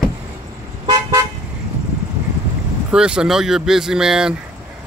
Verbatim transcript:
Chris, I know you're a busy man.